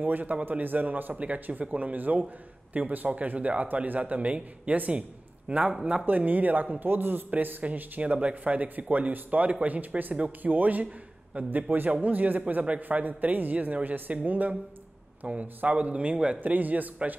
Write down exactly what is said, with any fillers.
Hoje eu estava atualizando o nosso aplicativo Economizou, tem um pessoal que ajuda a atualizar também. E assim, na, na planilha lá com todos os preços que a gente tinha da Black Friday, que ficou ali o histórico, a gente percebeu que hoje, depois de alguns dias depois da Black Friday, três dias, né? Hoje é segunda, então sábado, domingo, é três dias praticamente